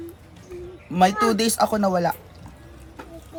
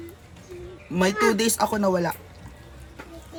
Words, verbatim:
May two days ako nawala.